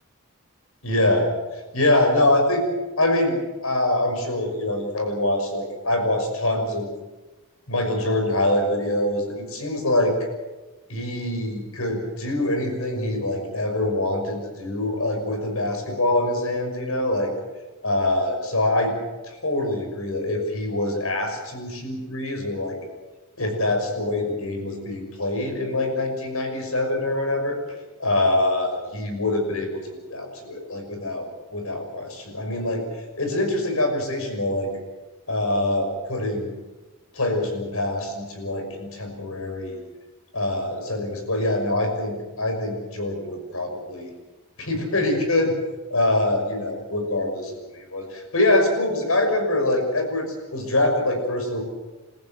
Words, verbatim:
Yeah. Yeah, no, I think I mean, uh, I'm sure, you know, you probably watched, like I've watched tons of Michael Jordan highlight videos, and it seems like he could do anything he, like, ever wanted to do, like, with a basketball in his hands, you know, like, uh, so I totally agree that if he was asked to shoot threes and, like, if that's the way the game was being played in, like, nineteen ninety-seven or whatever, uh, he would have been able to adapt to it, like, without without question. I mean, like, it's an interesting conversation though, like, uh, putting players from the past into, like, contemporary, uh, settings, but yeah, no, I think I think Jordan would probably be pretty good, uh, you know, regardless of who he was. But yeah, it's cool 'cause, like, I remember, like, Edwards was drafted, like, first o